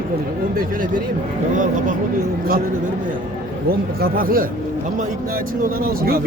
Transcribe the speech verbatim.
on beş lira vereyim mi? Dolar kapaklı diyor. on beş lira verme ya. Kapaklı. Ama ikna için oradan alsın. Yok.